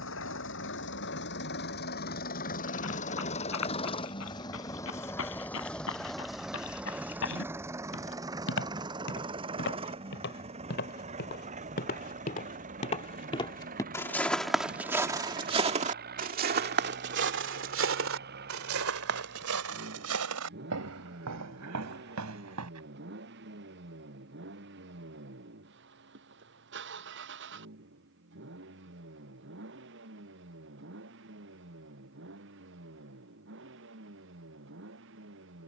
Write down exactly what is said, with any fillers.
(no speech)